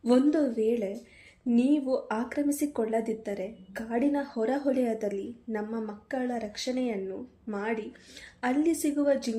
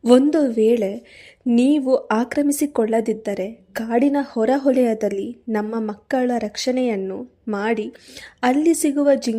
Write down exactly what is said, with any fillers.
ಒಂದು ವೇಳೆ ನೀವು ಆಕ್ರಮಿಸಿಕೊಳ್ಳದಿದ್ದರೆ ಕಾಡಿನ ಹೊರವಲಯದಲ್ಲಿ ನಮ್ಮ ಮಕ್ಕಳ ರಕ್ಷಣೆಯನ್ನು ಮಾಡಿ ಅಲ್ಲಿ ಸಿಗುವ ಜಿಂಕೆ